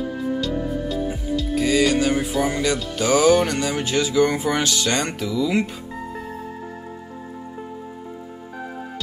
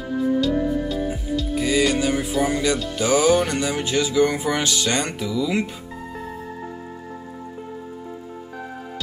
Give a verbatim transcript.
Okay, and then we're farming that down, and then we're just going for a sand tomb.